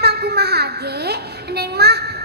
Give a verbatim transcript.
Tang kumahage, neng mah